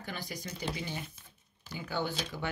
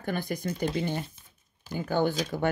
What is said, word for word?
Că nu se simte bine din cauza că va